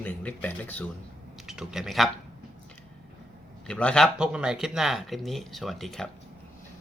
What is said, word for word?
หนึ่งเลขแปดเลขศูนย์ถูกใจไหมครับเรียบร้อยครับพบกันใหม่คลิปหน้าคลิปนี้สวัสดีครับ